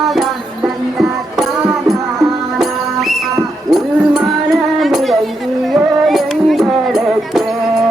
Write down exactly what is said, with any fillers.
உள்மான நிறைய